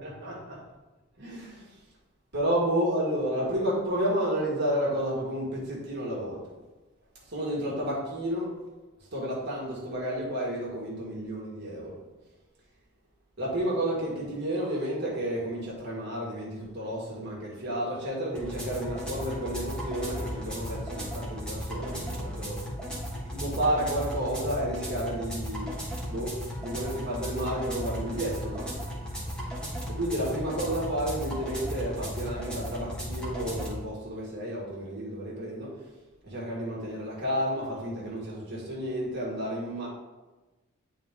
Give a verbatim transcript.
Però boh, allora, prima proviamo ad analizzare la cosa proprio un pezzettino alla volta. Sono dentro al tabacchino, sto grattando sto bagaglio qua e vedo che ho vinto milioni di euro. La prima cosa che, che ti viene ovviamente è che cominci a tremare, diventi tutto rosso, ti manca il fiato, eccetera, devi cercare di nascondere quelle emozioni perché sono perso un sacco di persone. Notare qualcosa e rischiare di, di, di volerti fare del male o non aver chiesto, no? E quindi la prima cosa da fare ovviamente è partire anche dal tabaccino dal posto dove sei, automobilista dove l'hai preso, e cercare di mantenere la calma, far finta che non sia successo niente, andare in ma